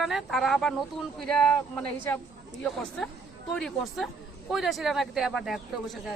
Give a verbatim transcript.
তারা আবার নতুন ক্রীড়া মানে হিসাব ইয়ে করছে তৈরি করছে কইরা সেটা নাকি আবার ডাক্তার বসে যায়।